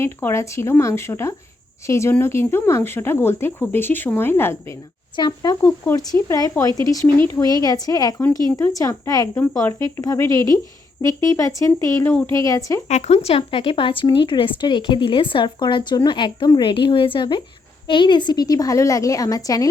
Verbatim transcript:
Marinate করা ছিল মাংসটা, সেই জন্য কিন্তু মাংসটা গলতে খুব বেশি সময় লাগবে না। চাঁপটা কুক করছি প্রায় পঁয়ত্রিশ মিনিট হয়ে গেছে। এখন কিন্তু চাঁপটা একদম পারফেক্টভাবে রেডি, দেখতেই পাচ্ছেন তেলও উঠে গেছে। এখন চাঁপটাকে পাঁচ মিনিট রেস্টে রেখে দিলে সার্ভ করার জন্য একদম রেডি হয়ে যাবে। এই রেসিপিটি ভালো লাগলে আমার চ্যানেল